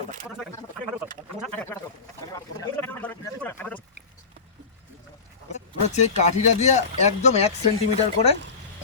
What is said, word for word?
হচ্ছে কাঠিটা দিয়ে একদম এক সেন্টিমিটার করে